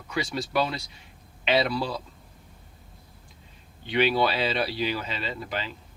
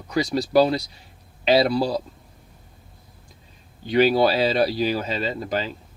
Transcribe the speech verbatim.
Christmas bonus, add them up. You ain't gonna add up, you ain't gonna have that in the bank.